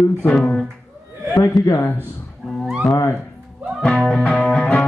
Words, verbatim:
So, thank you guys. All right.